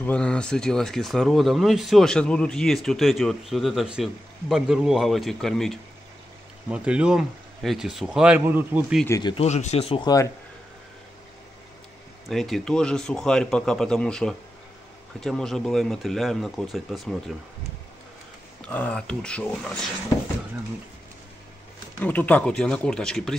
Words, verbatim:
чтобы она насытилась кислородом. Ну и все, сейчас будут есть вот эти вот, вот это все бандерлогов этих кормить мотылем. Эти сухарь будут лупить, эти тоже все сухарь. Эти тоже сухарь пока, потому что... Хотя можно было и мотыля им накоцать, посмотрим. А, тут что у нас? Сейчас надо заглянуть. Вот, вот так вот я на корточке присел.